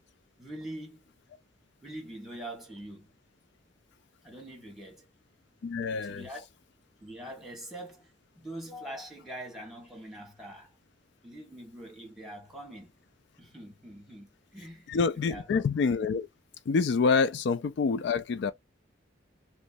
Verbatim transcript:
really really be loyal to you. I don't know if you get. It will be hard Yes. to be hard except those flashy guys are not coming after her. Believe me, bro, if they are coming, You know, if they the, are this coming. thing, eh, this is why some people would argue that